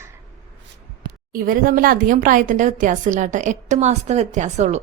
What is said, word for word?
ഇവർ തമ്മിൽ അധികം പ്രായത്തിന്റെ വ്യത്യാസമില്ല കേട്ടോ, എട്ട് മാസത്തെ വ്യത്യാസമുള്ളൂ.